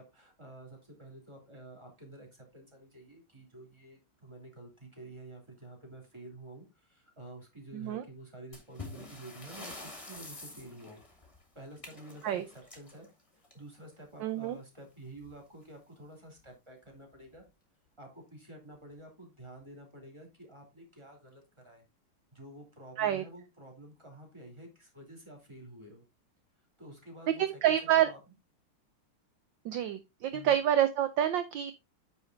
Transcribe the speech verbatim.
अ, सबसे पहले तो आप अ, आपके अंदर एक्सेप्टेंस आनी चाहिए कि जो ये जो मैंने गलती करी है या फिर जहाँ पे मैं फेल हुआ हूँ अ, उसकी जो है कि वो सारी रिस्पॉन्सिबिलिटी जो है मैं उसकी वज़ह से फेल हुआ हूँ। पहला स्टेप मुझे लगता है राइट। एक्सेप्टेंस है। दूसरा स्टेप आप हुँ, हुँ। अ, स्टेप यही होगा आपको कि आपको थोड़ा-सा स्टेप बैक करना पड़ेगा। आपको पीछे हटना पड़ेगा, आपको ध्यान देना पड़ेगा कि आपने क्या गलत करा है। जो वो प्रॉब्लम है, राइट। वो प्रॉब्लम कहाँ पे आई है, किस वज़ह से आप फेल हुए हो। तो उसके बाद वो लेकिन सेकंड कई स्टेप बार जब आप जी, लेकिन हुँ, कई बार ऐसा होता है ना कि